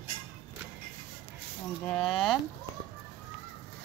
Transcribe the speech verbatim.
And then